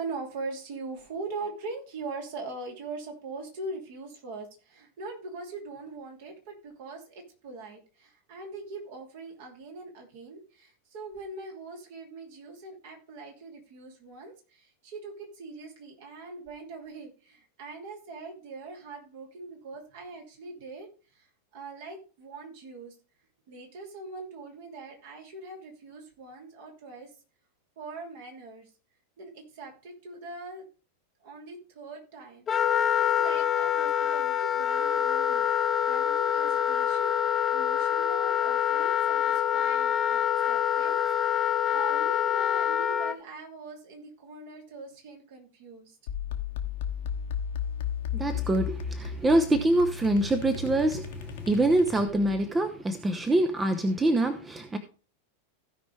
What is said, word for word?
Someone offers you food or drink, you are su- uh, you are supposed to refuse first, not because you don't want it, but because it's polite. And they keep offering again and again. So when my host gave me juice and I politely refused once, she took it seriously and went away. And I sat there heartbroken because I actually did uh, like want juice. Later, someone told me that I should have refused once or twice for manners, then accepted to the on the third time. It's like a hospitality gone wrong. Dramatic hesitation, emotional offering, satisfying acceptance. Uh, meanwhile, meanwhile, I was in the corner, thirsty and confused. That's good. You know, speaking of friendship rituals, even in South America, especially in Argentina and